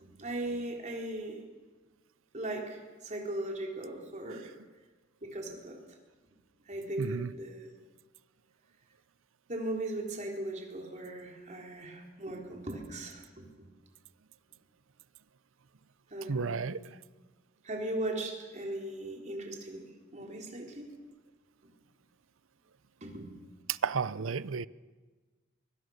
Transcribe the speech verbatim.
I I like psychological horror because of that. I think that Hmm. the the movies with psychological horror are more complex. Right. Um, have you watched any interesting movies lately? Ah, lately.